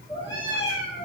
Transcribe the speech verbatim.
(no speech)